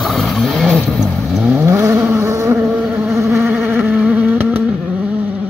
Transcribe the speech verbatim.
(no speech)